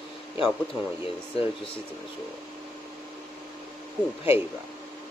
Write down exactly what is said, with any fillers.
要有不同的颜色，就是怎么说，互配吧。